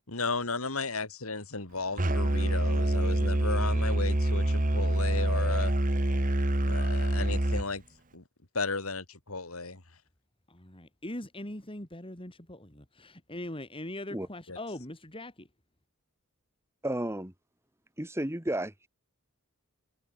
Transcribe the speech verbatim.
No, none of my accidents involved burritos. I was never on my way to a Chipotle or a, uh, anything like better than a Chipotle. All right. Is anything better than Chipotle? Anyway, any other Well, questions? Oh, Yes. Mister Jackie. um, you say you got